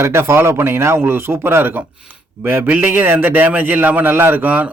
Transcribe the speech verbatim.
கரெக்டாக ஃபாலோ பண்ணிங்கன்னா உங்களுக்கு சூப்பராக இருக்கும். பில்டிங்கே எந்த டேமேஜும் இல்லாமல் நல்லாயிருக்கும்.